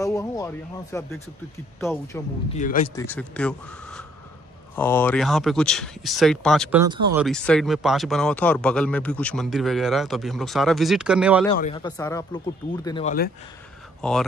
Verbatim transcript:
हुआ हूँ और यहाँ से आप देख सकते हो कितना ऊंचा मूर्ति है गाइस, देख सकते हो। और यहाँ पे कुछ इस साइड पांच बना था और इस साइड में पांच बना हुआ था और बगल में भी कुछ मंदिर वगैरह है। तो अभी हम लोग सारा विजिट करने वाले हैं और यहाँ का सारा आप लोग को टूर देने वाले हैं। और